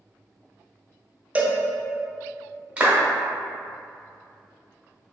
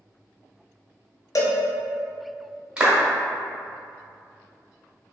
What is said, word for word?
(no speech)